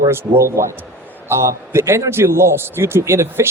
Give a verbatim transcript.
worldwide. Uh, the energy loss due to inefficiency